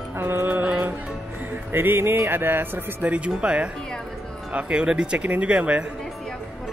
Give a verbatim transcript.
Halo. Jadi ini ada servis dari Jumpa ya? Iya betul. Oke, udah di check-in juga ya Mbak ya? Udah siap.